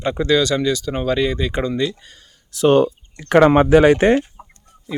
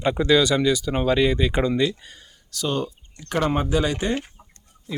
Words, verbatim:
ప్రకృతి వ్యవసాయం చేస్తున్న వరి అయితే ఇక్కడ ఉంది. సో ఇక్కడ మధ్యలో అయితే